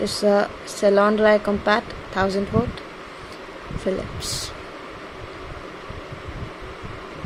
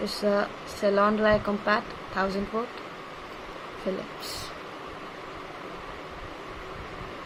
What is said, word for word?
is a Ceylon Dry Compact one thousand watt Philips.